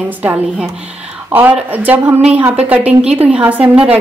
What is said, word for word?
Lines डाली हैं। और जब हमने यहाँ पे कटिंग की तो यहाँ से हमने